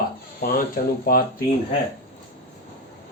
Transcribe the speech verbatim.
पाँच अनुपात तीन है।